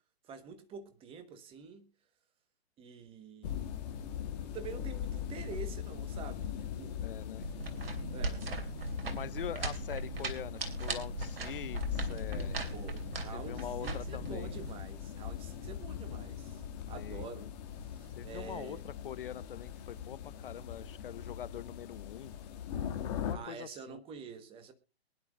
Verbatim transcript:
faz muito pouco tempo, assim, e também não tem muito interesse não, sabe? É, né? É. Mas e a série coreana, tipo Round Six, é... teve uma outra também. É bom demais, Round Six é bom demais, adoro. Teve é... uma outra coreana também que foi boa pra caramba, acho que era o Jogador Número Um. Ah, essa assim. Eu não conheço, essa...